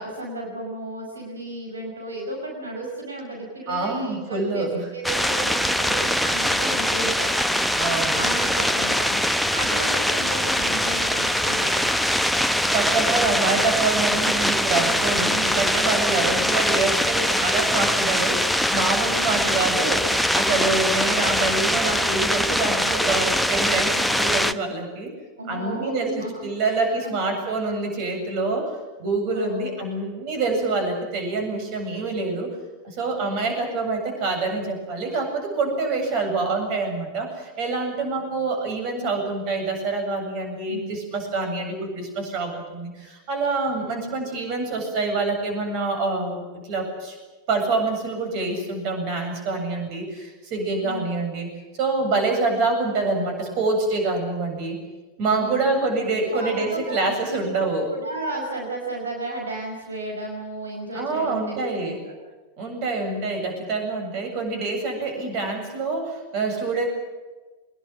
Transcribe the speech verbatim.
సందర్భమో, silly ఈవెంటో ఏదో ఒకటి నడుస్తూనే ఉంటది. ఆ! పిల్లలకి ఫుల్లు. కన్‌ఫ్యూజ్ చేసే అవును. కొత్తగా బయటకెళ్ళాల్సింది డ్రెస్సు, డ్రెస్ వాళ్ళు ఎవరికీ వేస్తే చాలా షాక్ అయ్యారు. మామూలు షాక్ కాదు. అసలు నేను ఆ గల్లీలో నాకు తెలిసి దాదాపు ఒక పది ఇయర్స్, ఫిఫ్టీన్ ఇయర్స్ వాళ్ళకి అమ్మో! అన్నీ తెలుసు. పిల్లలకి స్మార్ట్ ఫోన్ ఉంది చేతిలో, గూగుల్ ఉంది. అన్నీ తెలుసు వాళ్ళకి. తెలియని విషయం ఏమీ లేదు. సో, అమాయకత్వం అయితే కాదని చెప్పాలి. కాకపోతే కొట్టే వేషాలు బావుంటాయన్నమాట. ఎలా అంటే మాకు ఈవెంట్స్ అవుతుంటాయి. దసరా గానియండి, క్రిస్మస్ కానియండి, ఇప్పుడు క్రిస్మస్ రాబోతుంది. అలా మంచి మంచి ఈవెంట్స్ ఒస్తాయి. వాళ్ళకేమన్నా ఆహ్, ఇట్లా పెర్ఫార్మన్స్‌లు కూడా చేయిస్తుంటాం. డాన్స్ కానియండి, సింగింగ్ గానియండి. సో, భలే సరదాగుంటదనమాట. స్పోర్ట్స్ డే గానివ్వండి, మాకు గూడా కొన్ని డే కొన్ని డేస్ ఓహ్! క్లాసెస్ ఉండవు. అప్పుడు కూడా సరదా సరదాగా డాన్స్ వేయడము, ఆ! ఎంజాయ్ చేయడం ఉంటాయి. జరుగుతది. ఉంటాయి. ఉంటాయి. ఖచ్చితంగా ఉంటాయి. కొన్ని డేస్ అంటే ఈ డాన్స్‌లో ఆహ్, స్టూడెంట్స్